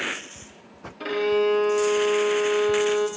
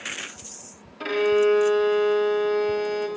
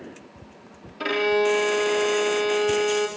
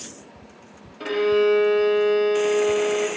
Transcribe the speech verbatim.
(no speech)